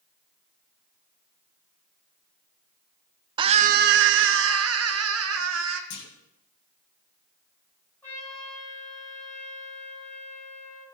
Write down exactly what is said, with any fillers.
(no speech)